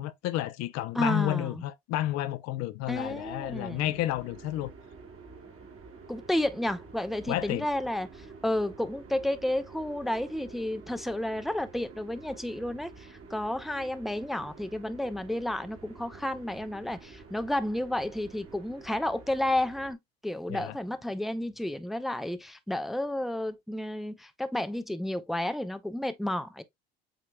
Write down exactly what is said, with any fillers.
Á, tức là chỉ cần băng qua đường Ờ. thôi, băng qua một con đường thôi là đã là Ừm. ngay cái đầu đường sắt luôn. Cũng tiện nhỉ? Vậy vậy thì Quá tính tiện. ra là, ừ, cũng cái cái cái khu đấy thì thì thật sự là rất là tiện đối với nhà chị luôn ấy. Có hai em bé nhỏ thì cái vấn đề mà đi lại nó cũng khó khăn, mà em nói là nó gần như vậy thì thì cũng khá là ô kê le ha, kiểu, đỡ Dạ. phải mất thời gian di chuyển với lại đỡ, ơ, ng các bạn di chuyển nhiều quá thì nó cũng mệt mỏi.